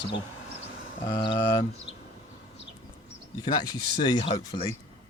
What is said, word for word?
possible. Um, you can actually see, hopefully,